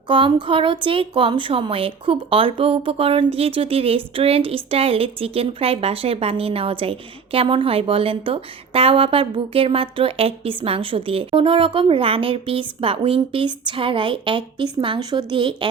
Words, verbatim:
কম খরচে কম সময়ে খুব অল্প উপকরণ দিয়ে যদি রেস্টুরেন্ট স্টাইলে চিকেন ফ্রাই বাসায় বানিয়ে নেওয়া যায় কেমন হয় বলেন তো, তাও আবার বুকের মাত্র এক পিস মাংস দিয়ে। কোনো রকম রানের পিস বা উইং পিস ছাড়াই এক পিস মাংস দিয়ে